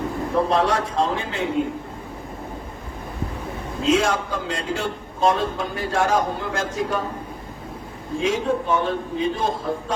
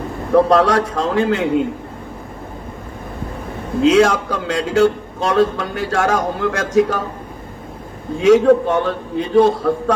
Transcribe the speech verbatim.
तो माला छावनी में ही ये आपका मेडिकल कॉलेज बनने जा रहा होम्योपैथी का, ये जो कॉलेज, ये जो अस्पताल